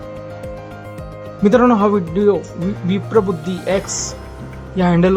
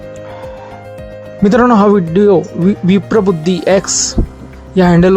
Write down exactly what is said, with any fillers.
मित्रांनो, हा व्हिडिओ वि विप्रबुद्धी एक्स या हँडल